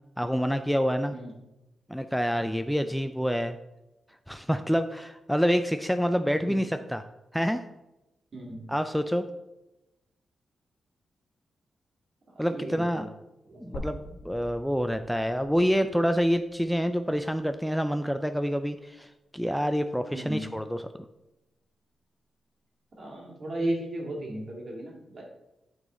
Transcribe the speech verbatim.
आंखों मना किया हुआ है ना। मैंने कहा यार ये भी अजीब वो है। मतलब मतलब एक शिक्षक मतलब बैठ भी नहीं सकता है। हम्म। आप सोचो मतलब ये कितना मतलब अ, वो रहता है। अब वो ये थोड़ा सा ये चीजें हैं जो परेशान करती हैं। ऐसा मन करता है कभी कभी कि यार ये प्रोफेशन ही हम्म। छोड़ दो सर। हाँ, थोड़ा ये चीजें होती हैं कभी कभी ना,